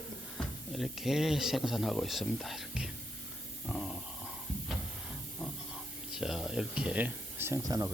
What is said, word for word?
이렇게 생산하고 있습니다. 이렇게 어, 어, 자 이렇게 생산하고